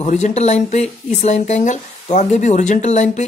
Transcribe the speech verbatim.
horizontal line पे इस line का एंगल, तो आगे भी हॉरिजॉन्टल लाइन पे